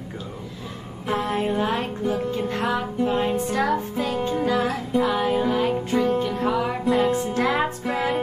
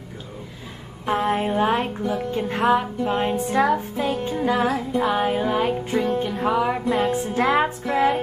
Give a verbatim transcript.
I like looking hot, buying stuff they cannot. I like drinking hard, maxing dad's credit